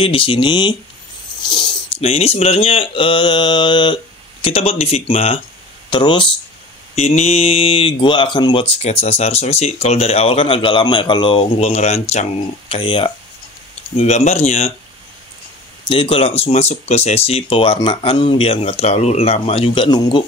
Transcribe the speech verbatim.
di sini. Nah, ini sebenarnya uh, kita buat di Figma. Terus ini gua akan buat sketsa. Seharusnya sih kalau dari awal kan agak lama ya kalau gua ngerancang kayak gambarnya. Jadi gua langsung masuk ke sesi pewarnaan biar nggak terlalu lama juga nunggu